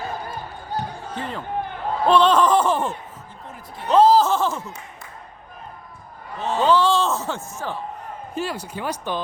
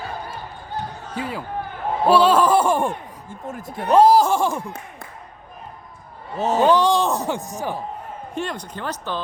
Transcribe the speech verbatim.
기훈이 형. 오! 이 볼을 지켜라. 오! 와, 진짜. 희훈이 형 진짜 개맛있다.